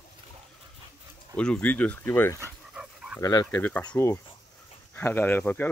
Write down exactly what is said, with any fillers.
Hoje o vídeo aqui vai... A galera quer ver cachorro. A galera fala, quero